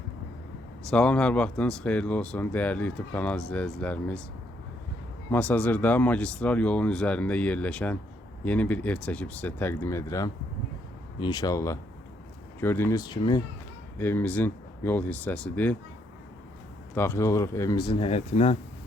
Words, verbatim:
Salam, hər vaxtınız xeyirli olsun değerli YouTube kanal izləyicilərimiz. Masazırda magistral yolun üzerinde yerleşen yeni bir ev çəkib sizə təqdim edirəm. İnşallah. Gördüğünüz kimi evimizin yol hissəsidir. Daxil oluruq evimizin həyətinə.